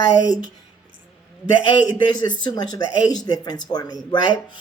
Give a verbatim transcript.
like the age, there's just too much of an age difference for me, right?